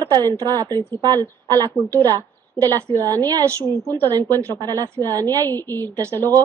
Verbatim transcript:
puerta de entrada principal a la cultura de la ciudadanía, es un punto de encuentro para la ciudadanía y, y desde luego